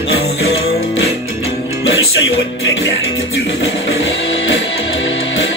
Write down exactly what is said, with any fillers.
Uh-huh. Let me show you what Big Daddy can do.